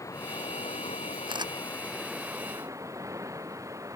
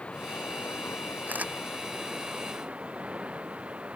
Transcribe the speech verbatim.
(no speech)